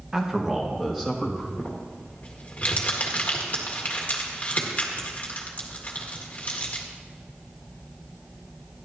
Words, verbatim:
After all, the suffered